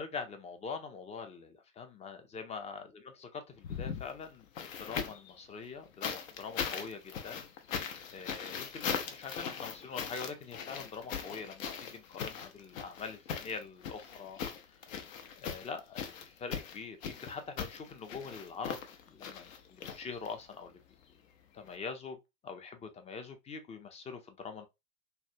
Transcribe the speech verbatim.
نرجع لموضوعنا، موضوع ال الأفلام ما زي ما زي ما أنت ذكرت في البداية فعلًا الدراما المصرية دراما دراما قوية جدًا، آآ يمكن مش عشان إحنا مصريين ولا حاجة، ولكن هي فعلًا دراما قوية لمّا تيجي نقارنها بالأعمال الفنية الأخرى، آآ لأ فرق كبير، يمكن حتى إحنا بنشوف النجوم العرب لمّا اللي بيتشهروا أصلًا أو اللي بيتميزوا أو يحبوا يتميزوا بييجوا يمثلوا في الدراما